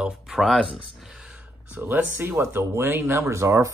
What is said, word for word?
prizes. So let's see what the winning numbers are